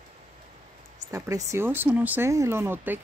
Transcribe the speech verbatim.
Está precioso, no sé, lo noté